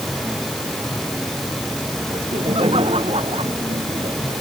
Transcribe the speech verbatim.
(no speech)